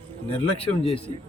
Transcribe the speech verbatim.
నిర్లక్ష్యం చేసి